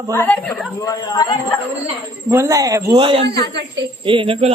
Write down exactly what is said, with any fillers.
बोलना है बुआ ए नको